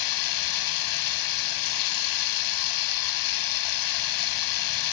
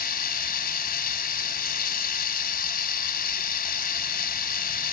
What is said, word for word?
(no speech)